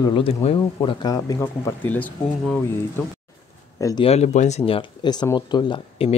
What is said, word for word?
Hola de nuevo, por acá vengo a compartirles un nuevo videito. El día de hoy les voy a enseñar esta moto, la M